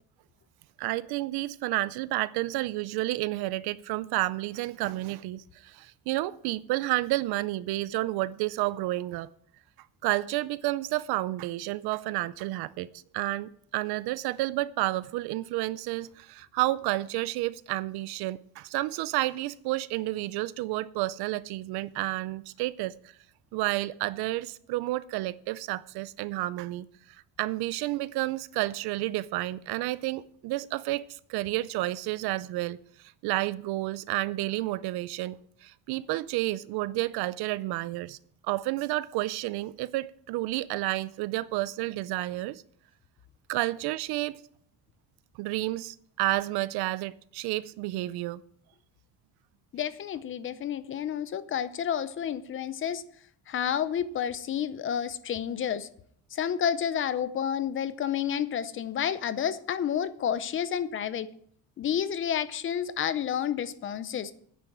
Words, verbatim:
I think these financial patterns are usually inherited from families and communities. You know, people handle money based on what they saw growing up. Culture becomes the foundation for financial habits, and another subtle but powerful influence is how culture shapes ambition. Some societies push individuals toward personal achievement and status, while others promote collective success and harmony. Ambition becomes culturally defined, and I think this affects career choices as well, life goals, and daily motivation. People chase what their culture admires, often without questioning if it truly aligns with their personal desires. Culture shapes dreams as much as it shapes behavior. Definitely, definitely. And also, culture also influences how we perceive uh, strangers. Some cultures are open, welcoming, and trusting, while others are more cautious and private. These reactions are learned responses.